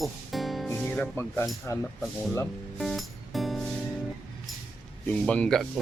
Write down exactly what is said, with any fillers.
Oh, ang hirap magkahanap ng ulam. Yung bangga ko